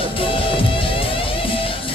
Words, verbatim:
(no speech)